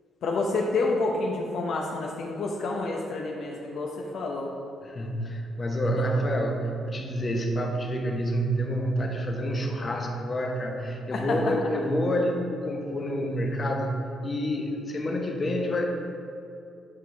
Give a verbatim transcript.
Para você ter um pouquinho de informação, né, você tem que buscar um extra ali mesmo, igual você falou. Mas, ô, Rafael, vou te dizer, esse papo de veganismo me deu uma vontade de fazer um churrasco agora, cara. Eu vou, eu, eu vou ali, com- vou no mercado e semana que vem a gente vai